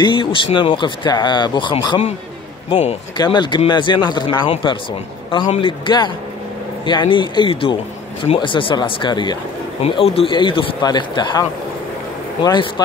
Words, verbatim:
وشفنا الموقف تاع بوخمخم. بون كمال قمازي انا هضرت معاهم بيرسون، راهم لي كاع يعني يأيدوا في المؤسسه العسكريه، هم يأيدوا في الطريق تاعها، وراهي في